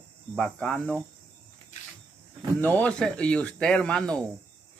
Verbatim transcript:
bacano. No sé, y usted, hermano,